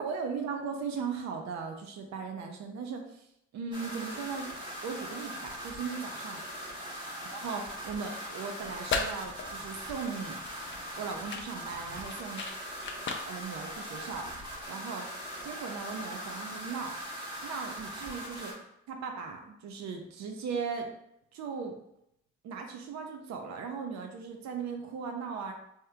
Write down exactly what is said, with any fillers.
我有遇到过非常好的就是白人男生，但是嗯，怎么说呢？我主动去打，就今天早上，然后我们我本来是要就是送我老公去上班，然后送呃女儿去学校，然后结果呢，我女儿早上就闹闹，以至于就是他爸爸就是直接就拿起书包就走了，然后我女儿就是在那边哭啊闹啊。